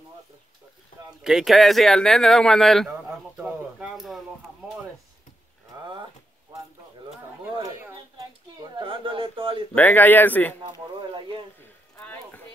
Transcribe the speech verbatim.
¿Qué, qué decía el nene, don Manuel? Estábamos platicando de los amores. Ah, cuando, de los amores. Contándole toda la historia. Venga, Jensi. Se enamoró de la Jensi.